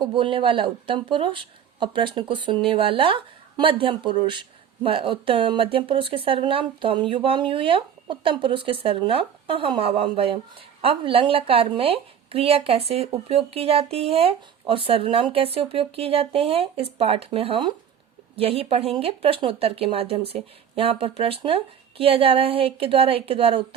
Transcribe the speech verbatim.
को बोलने वाला उत्तम पुरुष और प्रश्न को सुनने वाला मध्यम पुरुष। मध्यम पुरुष के सर्वनाम त्वम युवाम यूयम, उत्तम पुरुष के सर्वनाम अहम आवाम वयम। अब लंग लकार में क्रिया कैसे उपयोग की जाती है और सर्वनाम कैसे उपयोग किए जाते हैं, इस पाठ में हम यही पढ़ेंगे प्रश्नोत्तर के माध्यम से। यहाँ पर प्रश्न किया जा रहा है एक के द्वारा, एक के द्वारा उत्तर